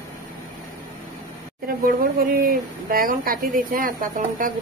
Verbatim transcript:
बड़ बड़ कर बैगन काटी देछे और पतलंटा